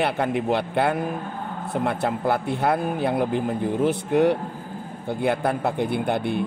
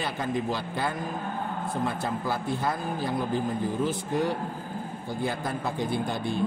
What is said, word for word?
Akan dibuatkan semacam pelatihan yang lebih menjurus ke kegiatan packaging tadi.